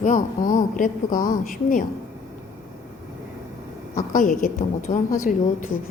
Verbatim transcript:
어, 그래프가 쉽네요. 아까 얘기했던 것처럼 사실 요 두